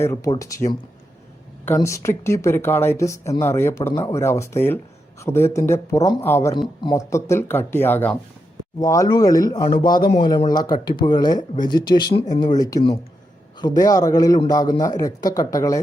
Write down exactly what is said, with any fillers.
Report ചെയ്യും. കൺസ്ട്രിക്റ്റീവ് pericarditis എന്നറിയപ്പെടുന്ന ഒരവസ്ഥയിൽ ഹൃദയത്തിൻ്റെ പുറം ആവരണം മൊത്തത്തിൽ കട്ടിയാകാം. വാൽവുകളിൽ അണുബാധ മൂലമുള്ള കട്ടിപ്പുകളെ വെജിറ്റേഷൻ എന്ന് വിളിക്കുന്നു. ഹൃദയ അറകളിൽ ഉണ്ടാകുന്ന രക്തക്കട്ടകളെ